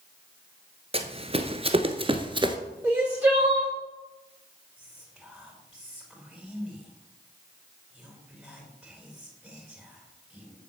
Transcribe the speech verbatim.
Please don't. Stop screaming. Your blood tastes better in